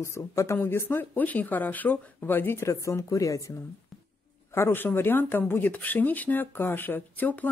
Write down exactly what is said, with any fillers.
Потому весной очень хорошо вводить в рацион курятину. Хорошим вариантом будет пшеничная каша в теплом